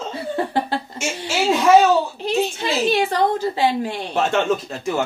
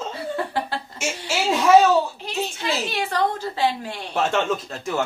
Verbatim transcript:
Inhale He's deeply. He's ten years older than me. But I don't look at that, do I?